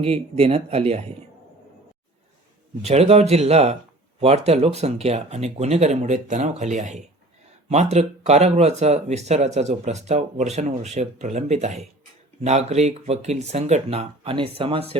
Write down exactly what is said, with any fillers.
देण्यात आली आहे. जळगाव जिल्हा वाढत्या लोकसंख्या आणि गुन्हेगारीमुळे तणावाखाली आहे. मात्र कारागृहाचा विस्ताराचा जो प्रस्ताव वर्षानुवर्षे प्रलंबित आहे, नागरिक, वकील संघटना आणि समाजसेवक